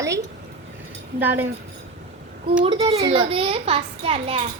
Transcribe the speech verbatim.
എന്താണ് കൂടുതലുള്ളത് ഫസ്റ്റ് അല്ലേ?